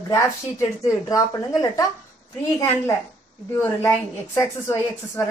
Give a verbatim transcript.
Graph sheet எடுத்து draw பண்ணுங்க. இல்லாட்டா ஃப்ரீ ஹேண்ட்ல இப்படி ஒரு line X axis Y axis வர